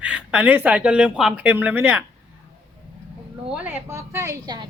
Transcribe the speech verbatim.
อันนี้ใส่จนลืมความเค็มเลยไหมเนี่ยโหแหละปอกไข่ฉัน